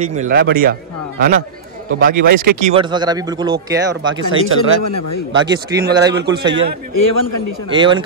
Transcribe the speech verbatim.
ठीक मिल रहा है, बढ़िया है ना। तो बाकी भाई इसके कीवर्ड्स वगैरह भी बिल्कुल ओके है और बाकी सही चल रहा है भाई। बाकी स्क्रीन वगैरह भी बिल्कुल सही है, ए वन कंडीशन, ए वन